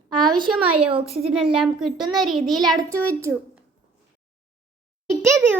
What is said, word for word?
ആവശ്യമായ ഓക്സിജനെല്ലാം കിട്ടുന്ന രീതിയിൽ അടച്ചു വെച്ചു. പിറ്റേ ദിവസം